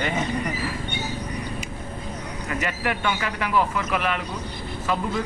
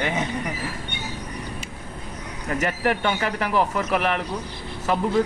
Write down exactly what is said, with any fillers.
जिते टंका भी ऑफर कला सबू